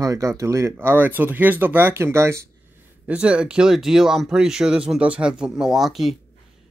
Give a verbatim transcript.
Oh, it got deleted. Alright, so here's the vacuum, guys. This is a killer deal. I'm pretty sure this one does have Milwaukee.